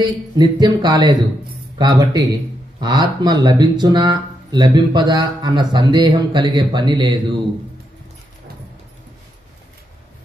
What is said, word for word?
నిత్యం కాలేదు కాబట్టి ఆత్మ లభించునా లభింపదా అన్న సందేహం కలిగే పని లేదు.